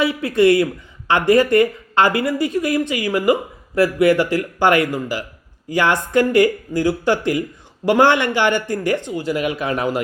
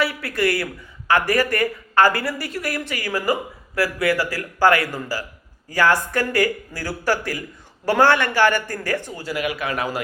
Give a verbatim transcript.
പ്രോത്സാഹിപ്പിക്കുകയും അദ്ദേഹത്തെ അഭിനന്ദിക്കുകയും ചെയ്യുമെന്നും ഋഗ്വേദത്തിൽ പറയുന്നുണ്ട്. യാസ്കന്റെ നിരുക്തത്തിൽ ഉപമാലങ്കാരത്തിൻ്റെ സൂചനകൾ കാണാവുന്നതാണ്.